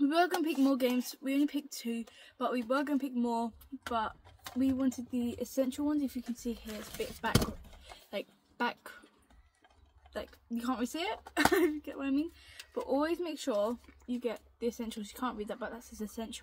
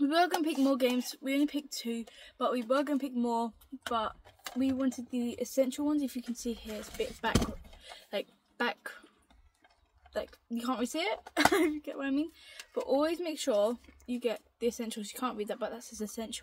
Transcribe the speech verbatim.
We were going to pick more games. We only picked two, but we were going to pick more. But we wanted the essential ones. If you can see here, it's a bit back, like back, like you can't really see it. If you get what I mean. But always make sure you get the essentials. You can't read that, but that's his essential.